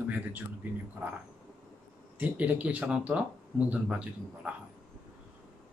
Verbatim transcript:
মেয়াদের জন্য বিনিয়োগ করা হয়। এটাকে সাধারণত মূলধন বাজেটিং বলা হয়।